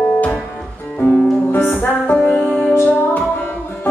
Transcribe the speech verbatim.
(no speech)